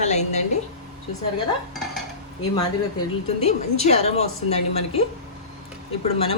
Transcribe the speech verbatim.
అలా అయిందండి, చూసారు కదా ఈ మాదిరిగా తిరుగుతుంది, మంచి అరోమా వస్తుందండి మనకి. ఇప్పుడు మనం